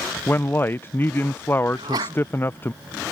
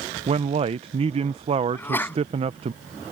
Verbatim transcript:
When light, knead in flour till stiff enough to